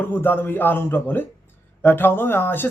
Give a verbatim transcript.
ခုသားသမီးအားလုံးအတွက်ပေါ့လေအဲone thousand three hundred